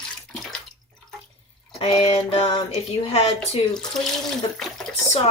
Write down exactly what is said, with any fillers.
And um, if you had to clean the sauce